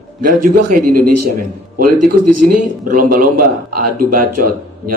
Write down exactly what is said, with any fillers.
Gak juga kayak di Indonesia, men. Politikus di sini berlomba-lomba, adu bacot,